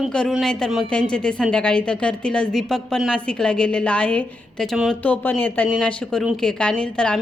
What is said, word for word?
करू, नाही तर मग त्यांचे ते संध्याकाळी तर करतीलच. दीपक पण नाशिकला गेलेला आहे, त्याच्यामुळे तो पण येताना नाशिकवरून केक आणील. तर आम्ही